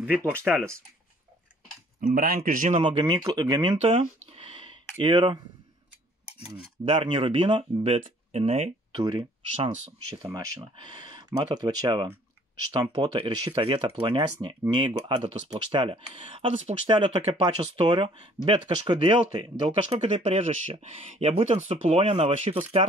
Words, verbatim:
Dvi plokštelės. Brankių žinomo gamintojo ir dar nė rubino, bet jinai turi šansų šitą mašiną. Matot, va čia va, štampuota ir šitą vietą plonesnė, neigu adatos plokštelė. Adatos plokštelė tokia pačio storio, bet kažkodėl tai, dėl kažkokio tai priežasčio, jie būtent suplonina va šitus per